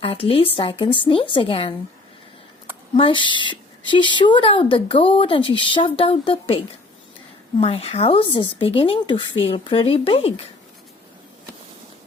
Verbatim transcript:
At least I can sneeze again. My sh- she shooed out the goat and she shoved out the pig. My house is beginning to feel pretty big.